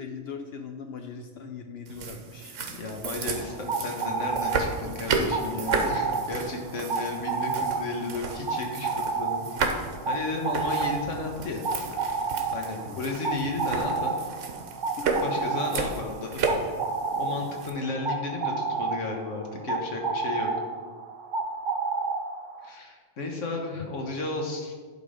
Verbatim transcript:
elli dört yılında Macaristan yirmi yedi gol atmış. Ya Macaristan sen de nereden çıktın kardeşim ya? Gerçekten de bin dokuz yüz elli dört hiç yakışmadı bana. Hani dedim Almanya yedi tane attı ya. Aynen Brezilya yedi tane attı. Başkası ne yapardı? O mantıktan ilerleyeyim dedim de tutmadı galiba artık. Yapacak bir şey yok. Neyse abi olacağı olsun.